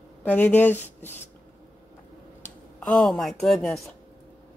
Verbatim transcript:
But it is, oh my goodness.